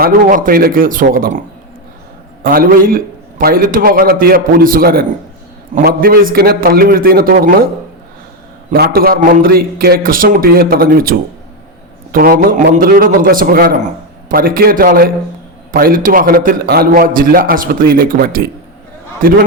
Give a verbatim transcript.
ആലുവ വാർത്തയിലേക്ക് സ്വാഗതം. ആലുവയിൽ പൈലറ്റ് പോകാനെത്തിയ പോലീസുകാരൻ മധ്യവയസ്കനെ തള്ളി വീഴ്ത്തിയതിനെ തുടർന്ന് നാട്ടുകാർ മന്ത്രി കെ കൃഷ്ണൻകുട്ടിയെ തടഞ്ഞു വെച്ചു. തുടർന്ന് മന്ത്രിയുടെ നിർദ്ദേശപ്രകാരം പരിക്കേറ്റ ആളെ പൈലറ്റ് വാഹനത്തിൽ ആലുവ ജില്ലാ ആശുപത്രിയിലേക്ക് മാറ്റി.